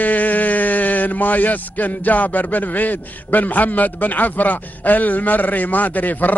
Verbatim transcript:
ما يسكن جابر بن فهد بن محمد بن عفرة المري ما ادري في